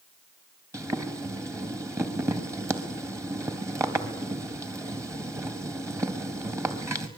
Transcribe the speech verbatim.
(no speech)